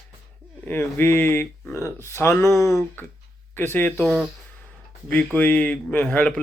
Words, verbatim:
ਵੀ ਸਾਨੂੰ ਕਿਸੇ ਤੋਂ ਵੀ ਕੋਈ ਹੈਲਪ